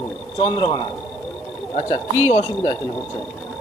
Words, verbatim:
চন্দ্রকোনা। আচ্ছা, কি অসুবিধা এখানে হচ্ছে?